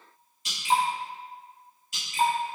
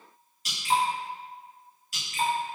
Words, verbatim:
(no speech)